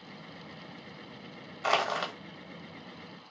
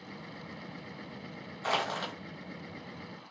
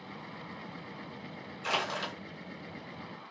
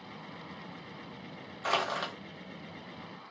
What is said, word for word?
(no speech)